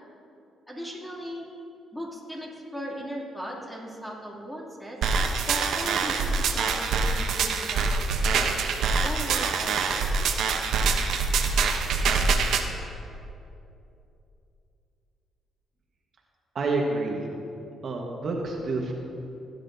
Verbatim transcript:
Additionally, books can explore inner thoughts and subtle nuances that television I agree. Um, books do